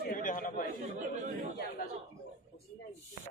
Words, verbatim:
video hana